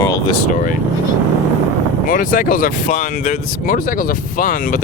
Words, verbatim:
Moral of this story. Motorcycles are fun. They're, motorcycles are fun, but